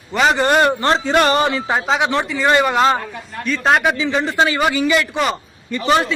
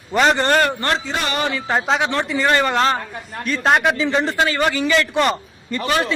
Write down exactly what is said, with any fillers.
ಇವಾಗ ನೋಡ್ತಿರೋ ನಿನ್ ತಾಕತ್ ನೋಡ್ತೀನಿ ಇರೋ ಇವಾಗ ಈ ತಾಕತ್ ನಿನ್ ಗಂಡಸ್ತಾನ ಇವಾಗ ಹಿಂಗೆ ಇಟ್ಕೋ ನೀನ್ ತೋರಿಸ್ತೀನಿ